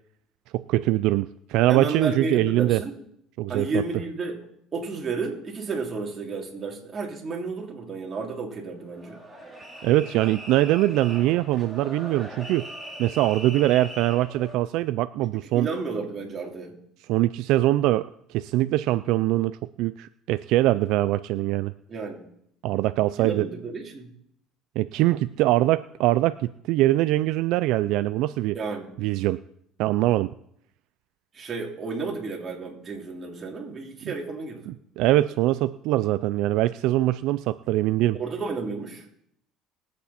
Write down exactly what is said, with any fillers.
Çok kötü bir durum. Hemen Fenerbahçe'nin çünkü vermeyi elinde reddedersin. çok Hani zayıf yirmi hattı. değil de otuz verin. iki sene sonra size gelsin dersin. Herkes memnun olurdu buradan yani. Arda da okey derdi bence. Evet yani ikna edemediler. Niye yapamadılar bilmiyorum. Çünkü mesela Arda Güler eğer Fenerbahçe'de kalsaydı bakma bu son İnanmıyorlardı bence Arda'ya. son iki sezonda kesinlikle şampiyonluğuna çok büyük etki ederdi Fenerbahçe'nin yani. Yani Arda kalsaydı. inanmadıkları için. Ya kim gitti? Arda Arda gitti. Yerine Cengiz Ünder geldi. Yani bu nasıl bir Yani vizyon? Ben anlamadım. şey oynamadı bile galiba Cengiz Ünder bu sene. Ve iki kere falan girdi. Evet sonra sattılar zaten. Yani belki sezon başında mı sattılar emin değilim. Orada da oynamıyormuş.